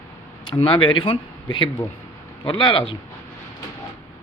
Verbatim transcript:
ما بيعرفهم بيحبهم والله العظيم.